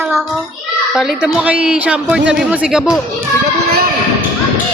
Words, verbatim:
Ako. Palitan mo kay shampoo, sabi mo si Gabo. Si Gabo na lang.